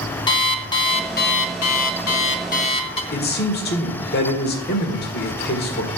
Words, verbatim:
It seems to me that it is imminently a case for